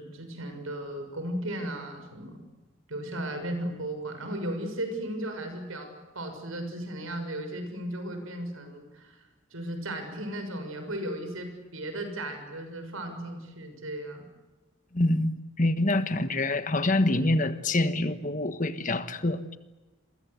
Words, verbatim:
之前的宫殿啊什么留下来变成博物馆，然后有一些厅就还是表保持着之前的样子，有一些厅就会变成就是展厅那种，也会有一些别的展就是放进去这样。嗯，诶，那感觉好像里面的建筑物会比较特别。